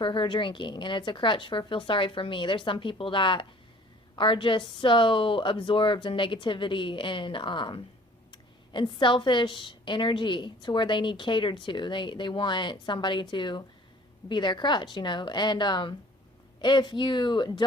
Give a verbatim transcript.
for her drinking, and it's a crutch for feel sorry for me. There's some people that are just so absorbed in negativity and um and selfish energy to where they need catered to. They they want somebody to be their crutch, you know. And um if you don't